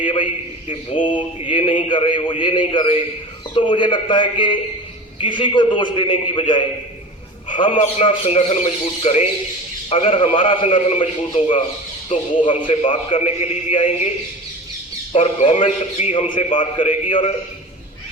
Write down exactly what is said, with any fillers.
ये भाई वो ये नहीं कर रहे, वो ये नहीं कर रहे, तो मुझे लगता है कि किसी को दोष देने की बजाय हम अपना संगठन मजबूत करें। अगर हमारा संगठन मजबूत होगा तो वो हमसे बात करने के लिए भी आएंगे और गवर्नमेंट भी हमसे बात करेगी और